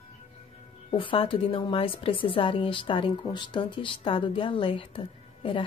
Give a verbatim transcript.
O fato de não mais precisarem estar em constante estado de alerta era